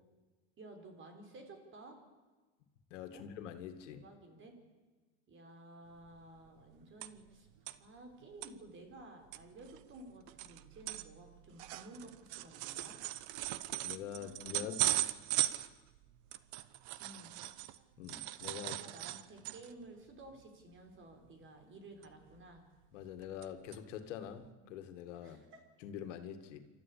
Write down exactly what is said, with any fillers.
야, 너 많이 세졌다. 내가 어? 준비를 많이 했지. 대박인데? 야, 완전히. 아, 게임 이거 내가 알려줬던 것 같은데 이제는 너가 좀 전문 노트스가 된다. 내가 내가 음, 내가 나한테 게임을 수도 없이 지면서 네가 이를 갈았구나. 맞아, 내가 계속 졌잖아. 그래서 내가 준비를 많이 했지.